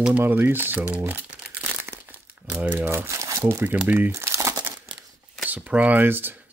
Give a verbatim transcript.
them out of these, so I uh, hope we can be surprised